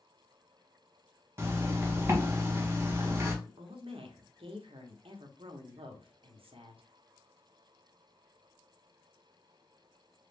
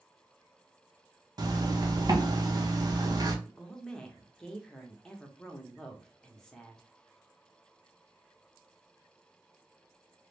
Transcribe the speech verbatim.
The old man gave her an ever-growing loaf and said,